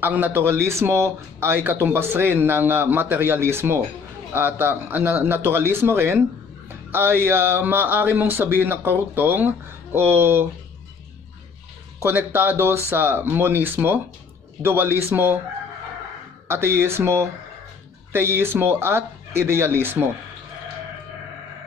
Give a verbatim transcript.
Ang naturalismo ay katumbas rin ng uh, materialismo. At uh, ang naturalismo rin ay uh, maaari mong sabihin na karugtong o konektado sa monismo, dualismo, ateismo, teismo at idealismo.